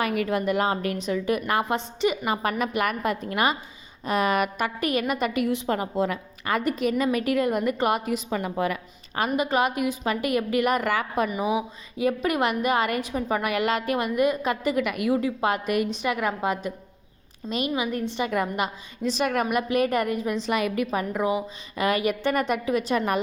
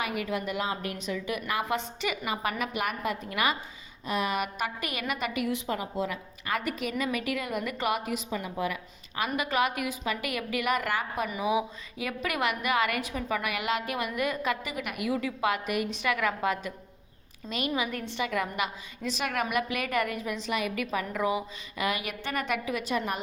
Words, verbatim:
வாங்கிட்டு வந்துடலாம் அப்படின்னு சொல்லிட்டு நான் ஃபஸ்ட்டு நான் பண்ண பிளான் பார்த்தீங்கன்னா தட்டு என்ன தட்டு யூஸ் பண்ண போகிறேன், அதுக்கு என்ன மெட்டீரியல் வந்து கிளாத் யூஸ் பண்ண போகிறேன், அந்த கிளாத் யூஸ் பண்ணிட்டு எப்படிலாம் ரேப் பண்ணோம், எப்படி வந்து அரேஞ்ச்மெண்ட் பண்ணோம் எல்லாத்தையும் வந்து கற்றுக்கிட்டேன். யூடியூப் பார்த்து, இன்ஸ்டாகிராம் பார்த்து, மெயின் வந்து இன்ஸ்டாகிராம் தான். இன்ஸ்டாகிராமில் பிளேட் அரேஞ்ச்மெண்ட்ஸ்லாம் எப்படி பண்ணுறோம், எத்தனை தட்டு வச்சா நல்லா